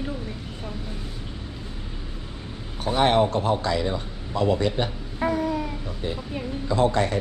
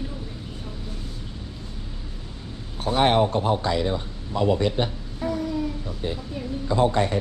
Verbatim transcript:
ลูกเลยสองคนของไอ้เอากะเพราไก่ได้ปะเอาบะเพ็ดนะโอเคกะเพราไก่